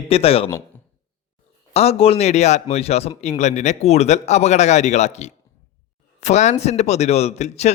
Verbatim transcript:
തകർന്നു. ആ ഗോൾ നേടിയ ആത്മവിശ്വാസം ഇംഗ്ലണ്ടിനെ കൂടുതൽ അപകടകാരികളാക്കി. ഫ്രാൻസിന്റെ പ്രതിരോധത്തിൽ